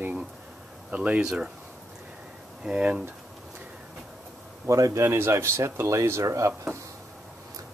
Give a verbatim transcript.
a laser. And what I've done is I've set the laser up